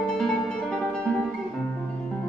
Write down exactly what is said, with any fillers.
(no speech)